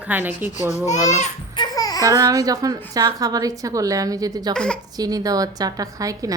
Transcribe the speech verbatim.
খায় না, কি করবো বলো। কারণ আমি যখন চা খাবার ইচ্ছা করলে আমি যদি যখন চিনি দেওয়ার চাটা খাই কিনা